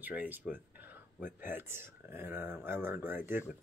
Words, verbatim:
raised with with pets, and uh, I learned what I did with them.